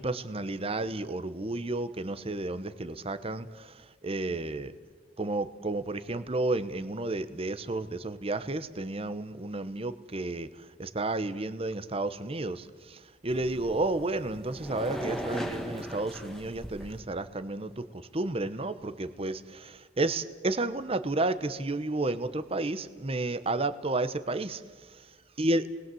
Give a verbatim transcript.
personalidad y orgullo que no sé de dónde es que lo sacan. eh, como, como por ejemplo en, en uno de, de esos, de esos viajes tenía un, un amigo que estaba viviendo en Estados Unidos. Yo le digo, oh, bueno, entonces ahora que estás en Estados Unidos ya también estarás cambiando tus costumbres, ¿no? Porque pues es, es algo natural que si yo vivo en otro país, me adapto a ese país. Y él,